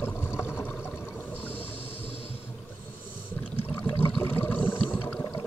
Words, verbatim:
(no speech)